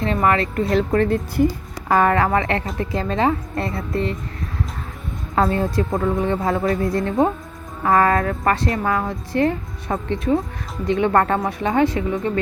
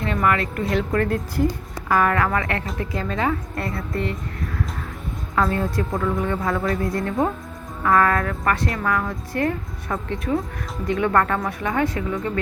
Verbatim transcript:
এখানে মার একটু হেল্প করে দিচ্ছি। আর আমার এক হাতে ক্যামেরা, এক হাতে আমি হচ্ছে পটলগুলোকে ভালো করে ভেজে নেব। আর পাশে মা হচ্ছে সব কিছু যেগুলো বাটা মশলা হয় সেগুলোকে